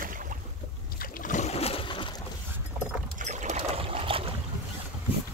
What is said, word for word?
(no speech)